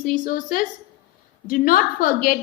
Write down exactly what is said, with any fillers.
resources. Do not forget